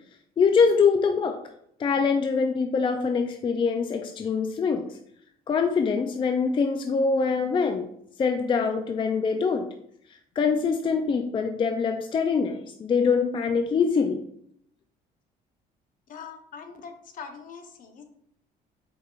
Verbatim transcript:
You just do the work. Talent driven people often experience extreme swings. Confidence when things go uh, well, self doubt when they don't. Consistent people develop steadiness, they don't panic easily. Yeah, and that steadiness is